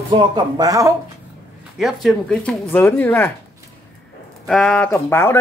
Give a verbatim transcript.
giò cẩm báo ghép trên một cái trụ dớn như này. À, cẩm báo đây